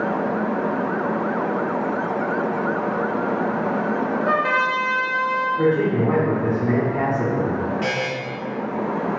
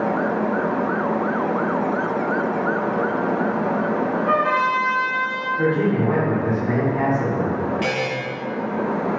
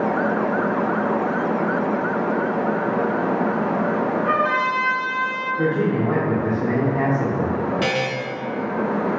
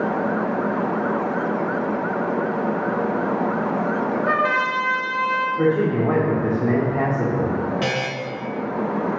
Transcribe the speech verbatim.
Virginia went with this man passively.